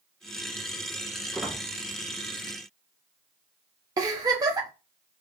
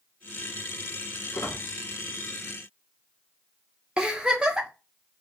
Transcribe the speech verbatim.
(no speech)